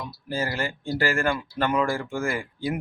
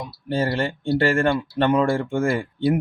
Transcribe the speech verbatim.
நேயர்களே, இன்றைய தினம் நம்மளோட இருப்பது